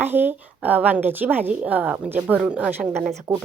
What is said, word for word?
आहे वांग्याची भाजी म्हणजे भरून शेंगदाण्याचा कूट